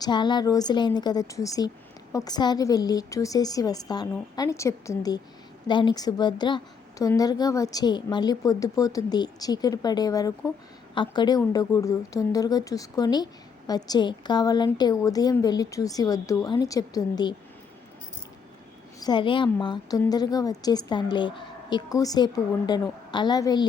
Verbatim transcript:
చాలా రోజులైంది కదా చూసి, ఒకసారి వెళ్ళి చూసేసి వస్తాను అని చెప్తుంది. దానికి సుభద్ర, తొందరగా వచ్చే, మళ్ళీ పొద్దుపోతుంది, చీకటి పడే వరకు అక్కడే ఉండకూడదు, తొందరగా చూసుకొని వచ్చే, కావాలంటే ఉదయం వెళ్ళి చూసి వద్దు అని చెప్తుంది. సరే అమ్మా, తొందరగా వచ్చేస్తానులే, ఎక్కువసేపు ఉండను, అలా వెళ్ళి